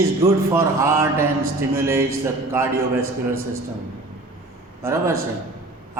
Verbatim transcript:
is good for heart and stimulates the cardiovascular system. બરાબર છે.